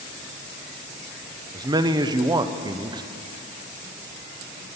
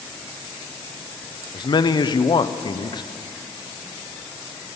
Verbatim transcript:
As many as you want, Phoenix.